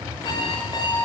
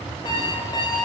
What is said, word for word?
(no speech)